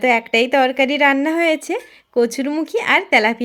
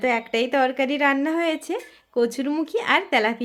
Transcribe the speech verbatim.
তো একটাই তরকারি রান্না হয়েছে, কচুরমুখী আর তেলাপিয়া